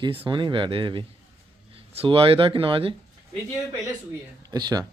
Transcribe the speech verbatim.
ਕੀ ਸੋਹਣੀ ਵੈੜ ਹੈ ਇਹ ਵੀ। ਸੂਆ ਇਹਦਾ ਕਿੰਨਾ ਜੀ? ਵੀਰ ਜੀ ਇਹ ਪਹਿਲੇ ਸੂਈ ਹੈ। ਅੱਛਾ